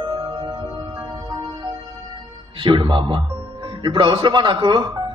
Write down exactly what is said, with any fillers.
శివుడు మా అమ్మ ఇప్పుడు అవసరమా నాకు?